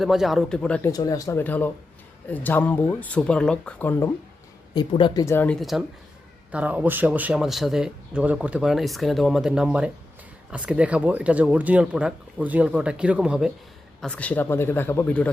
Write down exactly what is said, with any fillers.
মাঝে আরও একটি প্রোডাক্ট নিয়ে চলে আসলাম। এটা হলো জাম্বো সুপার লক কন্ডম। এই প্রোডাক্টটি যারা নিতে চান তারা অবশ্যই অবশ্যই আমাদের সাথে যোগাযোগ করতে পারেন স্ক্রিনে দেওয়া আমাদের নাম্বারে। আজকে দেখাবো এটা যে অরিজিনাল প্রোডাক্ট, অরিজিনাল প্রোডাক্টটা কীরকম হবে আজকে সেটা আপনাদেরকে দেখাবো। ভিডিওটা